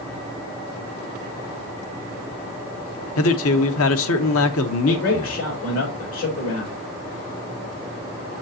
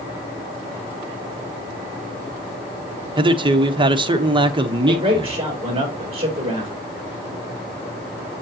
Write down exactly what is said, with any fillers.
Hitherto, we've had a certain lack of meat. A great shot went up that shook the raft.